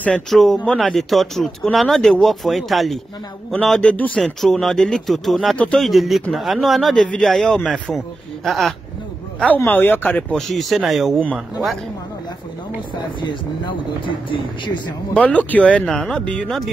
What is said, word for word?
Central, Mona the third truth. Una not they work for Italy. Una they do Central, now they leak Toto. Now Toto is the leak now. I know, I know the video I hear on my phone. Ah ah. How woman you carry Porsche? You say now you're a woman. What? Almost five years now. But look your head now. Not be you, not be.